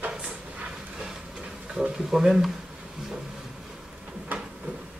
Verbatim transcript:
Kratki pomen.